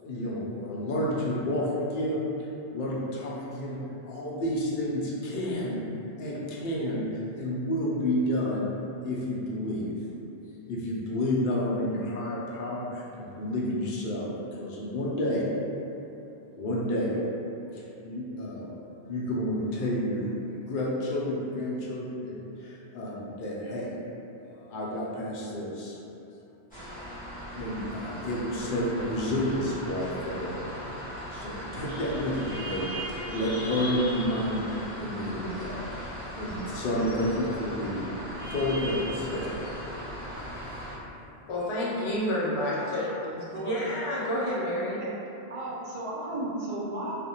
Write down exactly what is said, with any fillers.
you know, learn to walk again, learn to talk again. All these things can and can and will be done if you believe. If you believe not only in your higher power, but believe in yourself. Because one day, one day, uh, you're going to tell your grandchildren, grandchildren, uh, that, hey, I got past this. And uh, it was said resilience of life. So take that with you. Let it burn in your mind. And so I'm going to four days. Well, thank you very much. Yeah, go ahead, Mary. Uh, so I'm so my